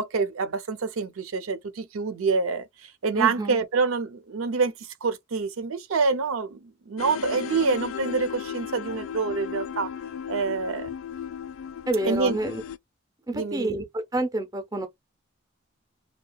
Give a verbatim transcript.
Okay, è abbastanza semplice, cioè tu ti chiudi e e Mh-mh. neanche però non non diventi scortese. Invece no, no, è lì è non prendere coscienza di un errore in realtà. Ehm, È e vero, nien e dimmi, infatti dimmi. l'importante è un po' cono